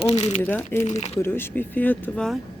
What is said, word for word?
on bir lira elli kuruş bir fiyatı var.